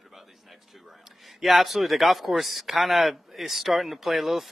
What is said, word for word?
about these next two rounds? Yeah, absolutely. The golf course kind of is starting to play a little